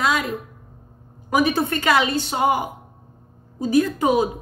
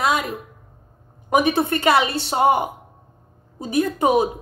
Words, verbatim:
cenário onde tu fica ali só o dia todo.